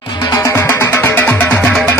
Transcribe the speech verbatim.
(no speech)